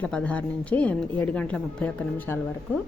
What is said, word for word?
పదహారు నుంచి ఏడు గంటల ముప్పై ఒక్క నిమిషాల వరకు